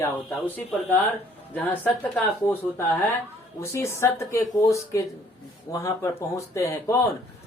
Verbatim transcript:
क्या होता है। उसी प्रकार जहाँ सत्य का कोश होता है, उसी सत्य के कोश के वहाँ पर पहुँचते हैं कौन,